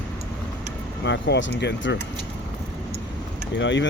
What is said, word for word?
my course and getting through. You know, even